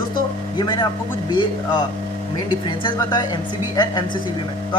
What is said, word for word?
दोस्तों ये मैंने आपको कुछ बे मेन डिफरेंसेस बताए एमसीबी एंड एमसीसीबी में। तो